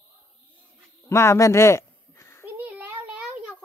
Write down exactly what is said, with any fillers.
มาแม่นแท้